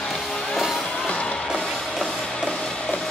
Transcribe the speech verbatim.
(no speech)